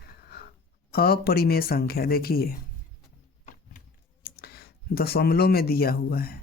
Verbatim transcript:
अपरिमेय संख्या देखिए दशमलव में दिया हुआ है,